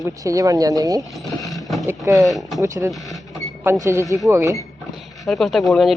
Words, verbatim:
ਗੁੱਛੇ ਜਿਹੇ ਬਣ ਜਾਂਦੇ ਨੇ ਇੱਕ ਗੁੱਛੇ ਦੇ ਪੰਜ ਛੇ ਜਿਹੇ ਚੀਕੂ ਹੋ ਗਏ ਪਰ ਕੁਛ ਤਾਂ ਗੋਲੀਆਂ